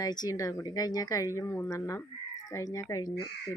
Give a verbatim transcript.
ആഴ്ച ഉണ്ട് കൂടി കഴിഞ്ഞാൽ കഴിയും മൂന്നെണ്ണം കഴിഞ്ഞാൽ കഴിഞ്ഞു.